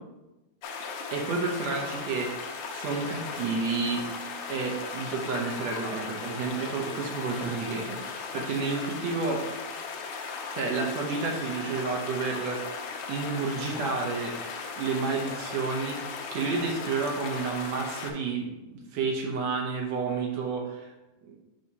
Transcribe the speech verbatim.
E poi personaggi che sono cattivi e il personaggio sarà corretto, per esempio proprio questo molto indicato, perché nell'effettivo cioè, la sua vita si diceva dover ingurgitare le maledizioni che lui descriveva come un ammasso di feci umane, vomito,